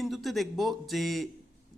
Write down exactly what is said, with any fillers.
বিন্দুতে দেখব যে